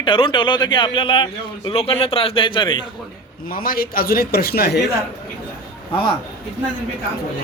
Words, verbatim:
ठरवून ठेवलं होतं की आपल्याला लोकांना त्रास द्यायचा नाही. मामा एक अजून एक प्रश्न आहे मामा, कितना दिन में काम